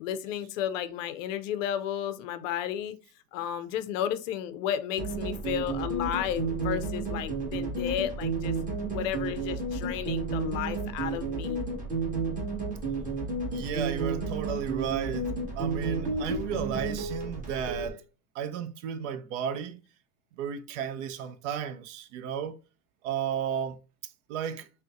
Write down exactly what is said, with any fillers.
listening to like my energy levels, my body, um, just noticing what makes me feel alive versus like then dead, like just whatever is just draining the life out of me. Yeah, you are totally right. I mean, I'm realizing that I don't treat my body very kindly sometimes, you know? Um, like,